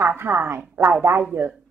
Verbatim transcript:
ค้าขายรายได้เยอะ